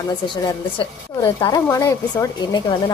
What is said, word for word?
Comment செக்ஷன்ல இருந்துச்சு. ஒரு தரமான எபிசோட் இன்னைக்கு வந்து